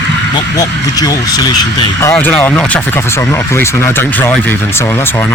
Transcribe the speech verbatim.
What what would your solution be? I don't know. I'm not a traffic officer. I'm not a policeman. I don't drive even, so that's why I'm